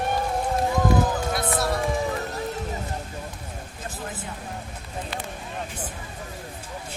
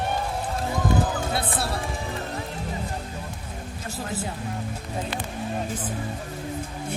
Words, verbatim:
Красава. А що ти взяв?